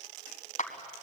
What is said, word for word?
(no speech)